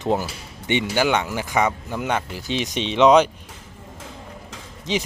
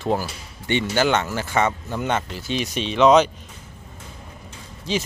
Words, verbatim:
ถ่วงดินด้านหลังนะครับน้ำหนักอยู่ที่สี่ร้อยยี่